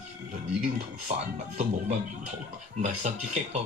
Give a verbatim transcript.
原來已經同泛民都冇乜唔同，唔係甚至激多。